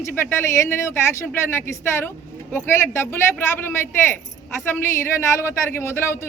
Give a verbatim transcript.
పెట్టాలి ఏందనేది ఒక యాక్షన్ ప్లాన్ నాకు ఇస్తారు. ఒకవేళ డబ్బులే ప్రాబ్లం అయితే అసెంబ్లీ ఇరవై నాలుగో తారీఖు మొదలవుతుంది.